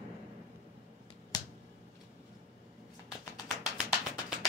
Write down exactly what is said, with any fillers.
(no speech)